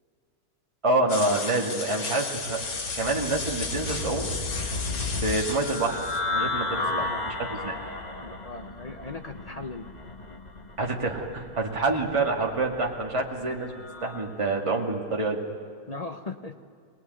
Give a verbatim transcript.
اه انا لازم يعني مش عارف. كمان الناس اللي بتنزل تعوم في في ميه البحر من غير نضاره السباحه، مش عارف ازاي. اه عي- عينك هتتحلل. هتت... هتتحلل فعلا حرفيا تحت. أنا مش عارف ازاي الناس بتستحمل ت- تعوم بالطريقه دي. اه